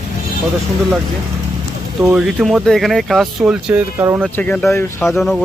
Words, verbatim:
কত সুন্দর লাগছে। তো রীতিমধ্যে এখানে কাজ চলছে, কারণ হচ্ছে এখানটায় সাজানো